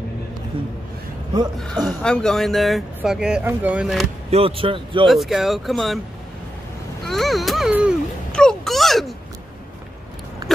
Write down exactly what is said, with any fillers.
I'm going there. Fuck it. I'm going there. Yo, turn. Yo. Let's go. Come on. Mm-hmm. So good.